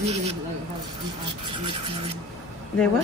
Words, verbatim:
They what?